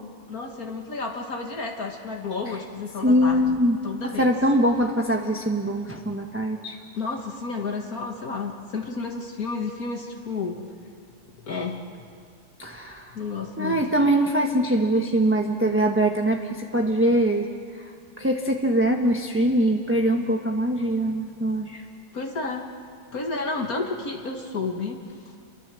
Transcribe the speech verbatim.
Nossa, era muito legal. Passava direto, acho que na Globo, tipo, sessão da tarde. Toda vez. Era tão bom quando passava esse filme bom, sessão da tarde. Nossa, sim, agora é só, sei lá, sempre os mesmos filmes e filmes, tipo... É. Não gosto muito. Ah, e também não faz sentido investir mais em T V aberta, né? Porque você pode ver o que, que você quiser no streaming e perder um pouco a magia, eu acho. Pois é. Pois é, não. Tanto que eu soube